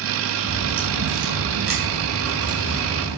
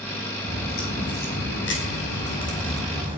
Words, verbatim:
(no speech)